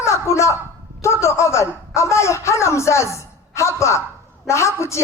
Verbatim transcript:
Kama kuna mtoto orphan ambaye hana mzazi hapa na hakutia